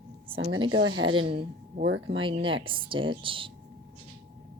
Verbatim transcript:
So I'm going to go ahead and work my next stitch.